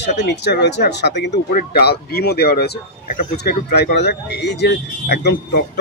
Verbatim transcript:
সাথে মিক্সচার রয়েছে আর সাথে কিন্তু উপরে ডিমও দেওয়া রয়েছে। একটা ফুচকা একটু ট্রাই করা যাক। এই যে একদম টক